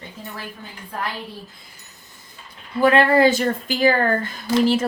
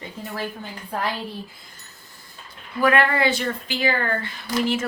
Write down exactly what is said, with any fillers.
breaking away from anxiety. Whatever is your fear, we need to